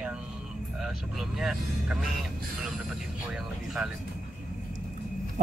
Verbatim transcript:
yang uh, sebelumnya kami belum dapat info yang lebih valid.